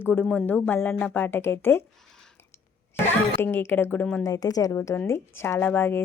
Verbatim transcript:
గుడి ముందు మల్లన్న పాటకైతే షూటింగ్ ఇక్కడ గుడి ముందు అయితే జరుగుతుంది. చాలా బాగా